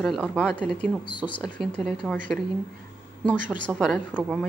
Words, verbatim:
الأربعاء ثلاثين أغسطس ألفين وثلاثة وعشرين اثناشر صفر ألف وأربعمية